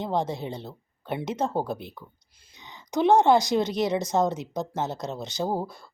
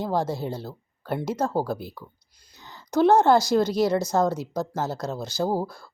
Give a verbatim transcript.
ಧನ್ಯವಾದ ಹೇಳಲು ಖಂಡಿತ ಹೋಗಬೇಕು. ತುಲಾ ರಾಶಿಯವರಿಗೆ ಎರಡು ಸಾವಿರದ ಇಪ್ಪತ್ತ್ನಾಲ್ಕರ ವರ್ಷವು